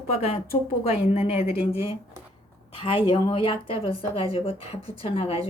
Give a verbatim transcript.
족보가, 족보가 있는 애들인지 다 영어 약자로 써가지고 다 붙여놔가지고